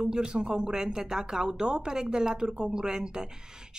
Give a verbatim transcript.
unghiuri sunt congruente, dacă au două perechi de laturi congruente